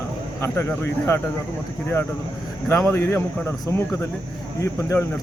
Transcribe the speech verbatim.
ಆಟಗಾರರು ಹಿರಿಯ ಆಟಗಾರರು ಮತ್ತು ಕಿರಿಯ ಆಟಗಾರರು ಗ್ರಾಮದ ಹಿರಿಯ ಮುಖಂಡರ ಸಮ್ಮುಖದಲ್ಲಿ ಈ ಪಂದ್ಯಾವಳಿ ನಡೆಸ